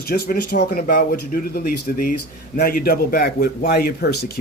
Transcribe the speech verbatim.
Just finished talking about what you do to the least of these. Now you double back with why you're persecuted.